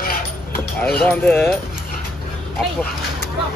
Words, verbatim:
அதுதான் வந்து அப்போ